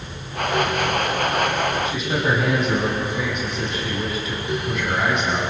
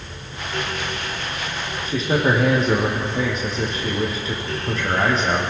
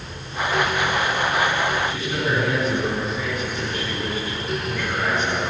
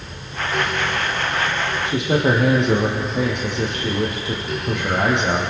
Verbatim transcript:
She stuck her hands over her face as if she wished to push her eyes out.